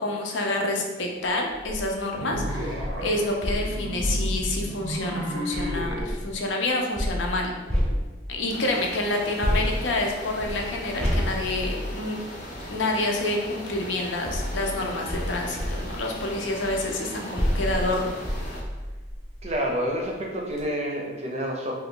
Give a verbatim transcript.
cómo se haga respetar esas normas es lo que define si, si funciona, funciona, funciona bien o funciona mal. Y créeme que en Latinoamérica es por regla general que nadie, nadie hace cumplir bien las, las normas de tránsito. Los policías a veces están como que de adorno. Claro, al respecto tiene, tiene razón.